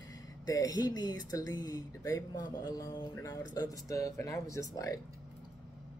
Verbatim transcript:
that he needs to leave the baby mama alone and all this other stuff. And I was just like,